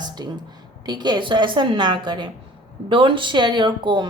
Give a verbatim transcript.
ठीक है, सो ऐसा ना करें। Don't share your come